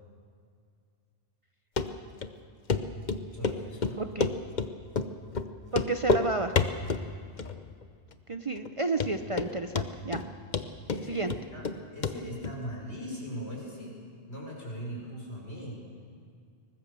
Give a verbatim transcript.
¿Por qué? Porque se lavaba. Que sí, ese sí está interesante. Ya. Siguiente. Ese está malísimo, ese sí. No me ha hecho bien incluso a mí.